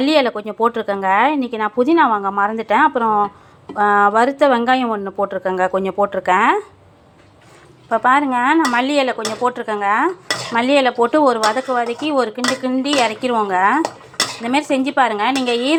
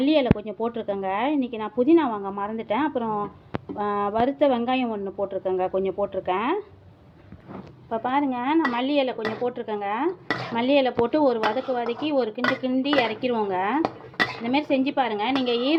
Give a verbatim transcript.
மல்லி இலை கொஞ்சம் போட்டிருக்கேங்க. இன்றைக்கி நான் புதினா வாங்க மறந்துட்டேன். அப்புறம் வறுத்த வெங்காயம் ஒன்று போட்டிருக்கேங்க, கொஞ்சம் போட்டிருக்கேன். இப்போ பாருங்கள், நான் மல்லி இலை கொஞ்சம் போட்டிருக்கேங்க. மல்லி இலை போட்டு ஒரு வதக்கு வதக்கி ஒரு கிண்டு கிண்டி இறக்கிடுவோங்க. இந்தமாரி செஞ்சு பாருங்கள். நீங்கள் ஈர